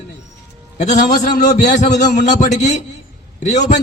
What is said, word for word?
గత సంవత్సరంలో బీఆర్ఎస్ ప్రభుత్వం ఉన్నప్పటికీ రీఓపెన్